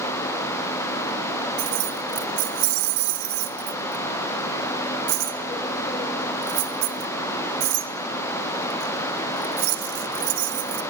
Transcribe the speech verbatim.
(no speech)